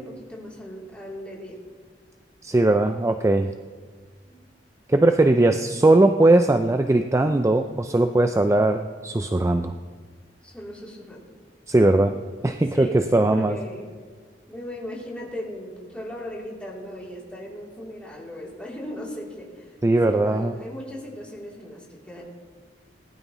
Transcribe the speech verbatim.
un poquito más al, al de día. Sí, ¿verdad? Ok. ¿Qué preferirías? ¿Solo puedes hablar gritando o solo puedes hablar susurrando? Solo susurrando. Sí, ¿verdad? Sí, creo que estaba más. Muy, imagínate solo hablar gritando y estar en un funeral o estar en no sé qué. Sí, Sí, ¿verdad? no, hay muchas situaciones en las que quedan